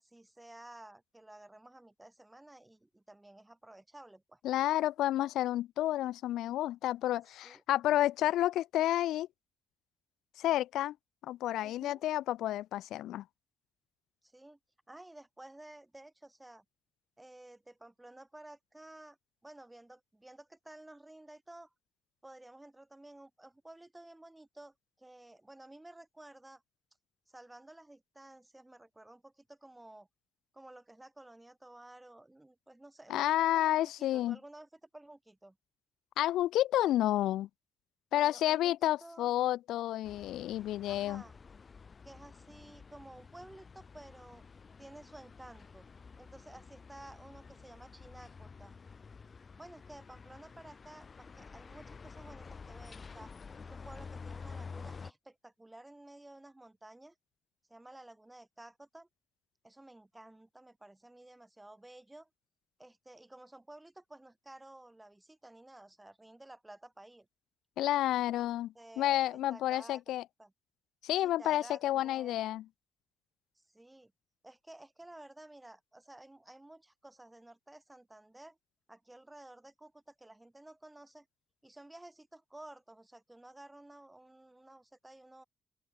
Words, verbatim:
sí sea que lo agarremos a mitad de semana y, y también es aprovechable, pues. Claro, podemos hacer un tour, eso me gusta. Apro- Sí. aprovechar lo que esté ahí cerca o por ahí la Ujú. tía para poder pasear más. Sí. Ah, y después de, de hecho, o sea, eh, de Pamplona para acá, bueno, viendo, viendo qué tal nos rinda y todo, podríamos entrar también a un, a un pueblito bien bonito que, bueno, a mí me recuerda, salvando las distancias, me recuerda un poquito como, como lo que es la colonia Tovar, o, mm, pues no sé, más bien como el Ay, Junquito. ¿Tú sí. alguna vez fuiste para el Junquito? Al Junquito no, pero Bueno, sí he el visto Junquito, fotos y, y videos. ajá, que es así como un pueblito, pero tiene su encanto. Entonces, así está uno que se llama Chinácota. Bueno, es que de Pamplona para acá, pa' que hay muchas cosas bonitas que ver. Está un pueblo que tiene una laguna espectacular en medio de unas montañas. Se llama la Laguna de Cácota. Eso me encanta, me parece a mí demasiado bello. Este, y como son pueblitos, pues no es caro la visita ni nada, o sea, rinde la plata para ir. Claro, me, Este, me está parece que, Cácota, sí, me parece Citará que buena también. idea. Sí, es que, es que la verdad, mira, o sea, hay, hay muchas cosas de norte de Santander, aquí alrededor de Cúcuta, que la gente no conoce, y son viajecitos cortos, o sea, que uno agarra una, un- una buseta y uno